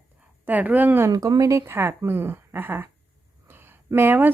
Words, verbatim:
แต่เรื่องเงินก็ไม่ได้ขาดมือนะคะแม้ว่า